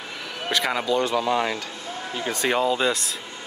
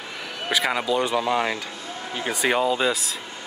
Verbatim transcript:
which kind of blows my mind. You can see all this